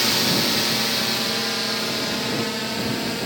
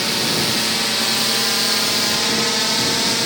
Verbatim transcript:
(no speech)